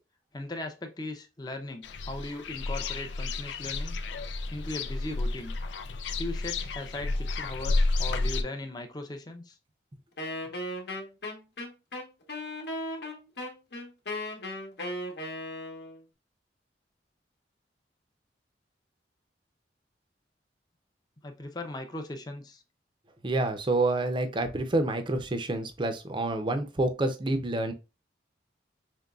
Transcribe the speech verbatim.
Another aspect is learning. How do you incorporate continuous learning into a busy routine? Do you set aside fixed hours or do you learn in micro sessions? I prefer micro sessions. Yeah, so uh, like I prefer micro sessions plus on one focused deep learn